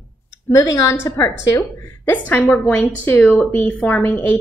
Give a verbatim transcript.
Moving on to part two. This time we're going to be forming a